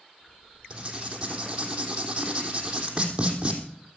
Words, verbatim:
(no speech)